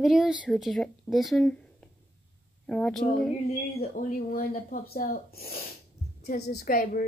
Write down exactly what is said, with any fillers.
videos, which is this one. I'm watching. Bro, you're literally the only one that pops out ten subscribers.